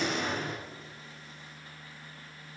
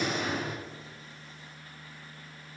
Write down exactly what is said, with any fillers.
(no speech)